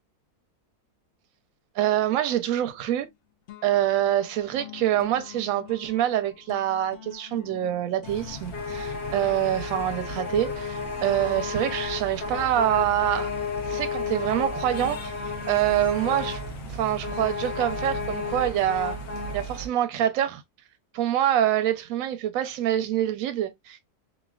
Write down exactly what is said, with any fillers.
Euh, moi, j'ai toujours cru. Euh, c'est vrai que moi, c'est- j'ai un peu du mal avec la question de l'athéisme, euh, enfin d'être athée. Euh, c'est vrai que j'arrive pas à... Tu sais, quand t'es vraiment croyant, euh, moi, je, enfin, je crois dur comme fer, comme quoi il y a, il y a forcément un créateur. Pour moi, euh, l'être humain, il peut pas s'imaginer le vide.